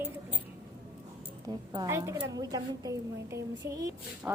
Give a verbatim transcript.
Teka. Ay, teka lang. Wait lang. Hintayin mo. Hintayin mo. Si